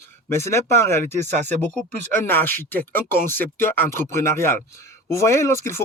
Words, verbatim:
Mais ce n'est pas en réalité ça, c'est beaucoup plus un architecte, un concepteur entrepreneurial. Vous voyez, lorsqu'il faut